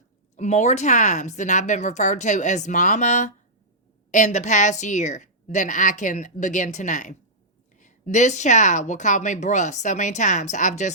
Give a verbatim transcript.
more times than I've been referred to as mama in the past year than I can begin to name. This child will call me bruh so many times. I've just